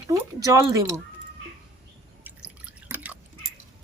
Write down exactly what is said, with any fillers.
একটু জল দেব।